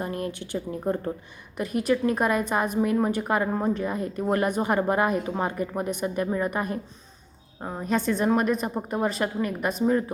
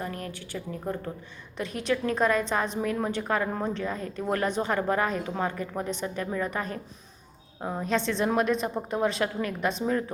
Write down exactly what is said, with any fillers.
आणि याची चटणी करतो. तर ही चटणी करायचं आज मेन म्हणजे कारण म्हणजे आहे ती ओला जो हरभरा आहे तो मार्केटमध्ये सध्या मिळत आहे. ह्या सीझनमध्येच फक्त वर्षातून एकदाच मिळतो.